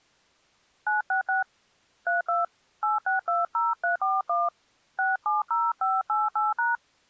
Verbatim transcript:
(no speech)